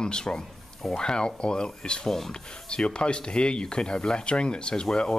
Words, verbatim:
comes from, or how oil is formed. So your poster here, you could have lettering that says where oil